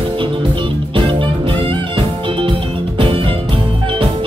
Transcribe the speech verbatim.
(no speech)